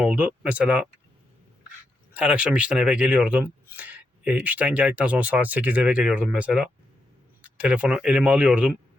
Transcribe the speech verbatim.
oldu. Mesela her akşam işten eve geliyordum. E, işten geldikten sonra saat sekizde eve geliyordum mesela. Telefonu elime alıyordum.